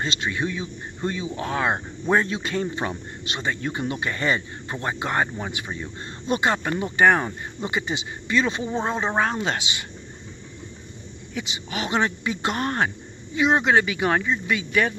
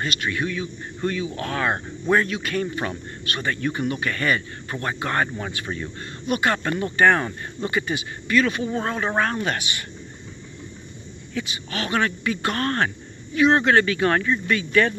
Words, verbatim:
history, who you who you are, where you came from, so that you can look ahead for what God wants for you. Look up and look down. Look at this beautiful world around us. It's all going to be gone. You're going to be gone. You're going to be dead.